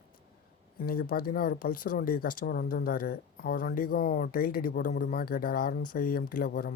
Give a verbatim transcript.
இன்றைக்கி பார்த்தீங்கன்னா ஒரு பல்சர் வண்டி கஸ்டமர் வந்திருந்தார். அவர் வண்டிக்கும் டெயில் டெடி போட முடியுமா கேட்டார். ஆர் ஒன் ஃபைவ் எம்டியில் போகிற